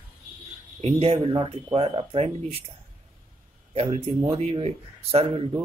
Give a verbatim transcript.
India will not require a prime minister. Everything Modi sir will do